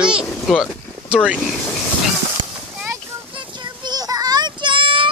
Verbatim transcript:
What? Three.